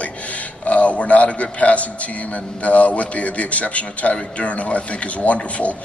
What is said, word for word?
Uh, we're not a good passing team, and uh, with the, the exception of Tyreek Dern, who I think is wonderful.